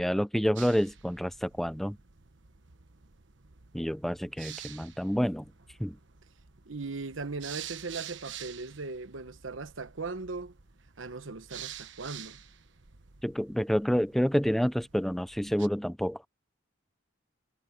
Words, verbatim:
Ya Loquillo Flores, ¿contra hasta cuándo? Y yo parece que, que man tan bueno. Y también a veces él hace papeles de, bueno, ¿estar hasta cuándo? Ah, no, solo estar hasta cuándo. Yo cre- creo, creo, creo que tiene otros, pero no estoy seguro tampoco.